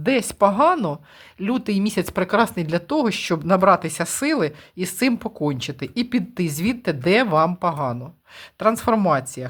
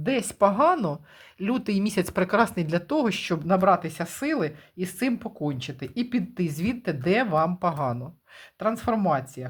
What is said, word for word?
Десь погано, лютий місяць прекрасний для того, щоб набратися сили і з цим покончити. І піти звідти, де вам погано. Трансформація.